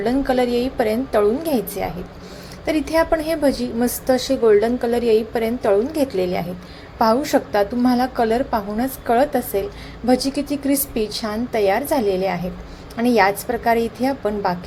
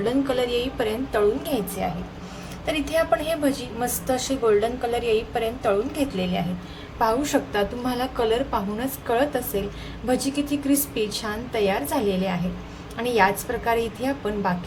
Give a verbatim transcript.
Golden colour येईपर्यंत तळून घ्यायचे आहेत. तर इथे आपण हे भजी मस्त असे गोल्डन कलर येईपर्यंत तळून घेतलेले आहेत. पाहू शकता, तुम्हाला कलर पाहूनच कळत असेल भजी किती क्रिस्पी छान तयार झालेले आहेत. आणि याच प्रकारे इथे आपण बाकी